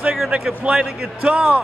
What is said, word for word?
singer that can play the guitar.